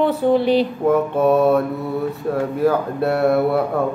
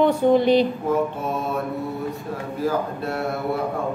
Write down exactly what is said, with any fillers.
رسله وقالوا سمعنا وأطعنا